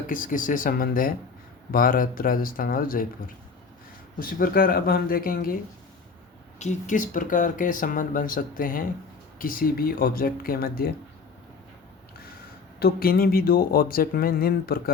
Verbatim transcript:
किस किससे संबंध है? भारत, राजस्थान और जयपुर। उसी प्रकार अब हम देखेंगे कि किस प्रकार के संबंध बन सकते हैं किसी भी ऑब्जेक्ट के मध्य। तो किन्हीं भी दो ऑब्जेक्ट में निम्न प्रकार